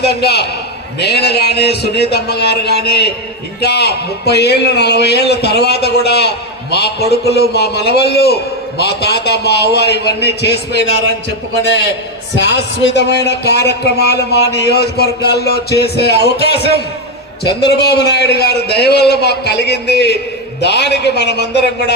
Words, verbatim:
నేను గాని సునీతమ్మ గారు గాని ఇంకా ముప్పై ఏళ్ళు నలభై ఏళ్ళ తర్వాత కూడా మా కొడుకులు మా మనవళ్ళు మా తాత మా అవ్వ ఇవన్నీ చేసిపోయినారని చెప్పుకునే శాశ్వతమైన కార్యక్రమాలు మా నియోజకవర్గాల్లో చేసే అవకాశం చంద్రబాబు నాయుడు గారి దయ వల్ల మాకు కలిగింది. దానికి మనమందరం కూడా